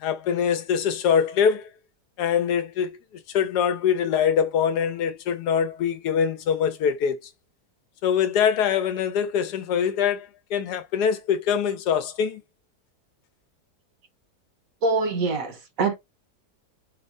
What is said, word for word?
happiness, this is short lived, and it, it should not be relied upon, and it should not be given so much weightage. So, with that, I have another question for you: that can happiness become exhausting? Oh, yes.